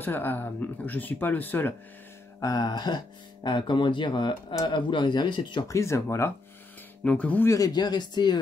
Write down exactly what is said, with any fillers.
à, je suis pas le seul à, à comment dire, à, à vous la réserver cette surprise, voilà. Donc vous verrez bien, restez